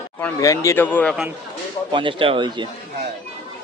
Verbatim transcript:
এখন ভ্যান দিয়ে দেবো, এখন পঞ্চাশ টাকা হয়েছে।